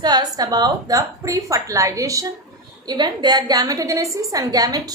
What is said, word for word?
discussed about the pre-fertilization event, their gametogenesis and gametry.